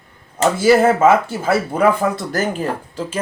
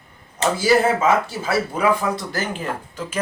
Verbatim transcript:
अब ये है बात कि भाई बुरा फल तो देंगे तो क्या